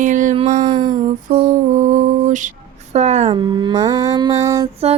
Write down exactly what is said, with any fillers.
المنفوش فأما من